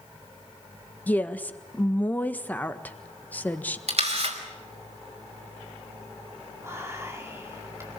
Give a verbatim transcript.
Yes, muy sour, said she. Why?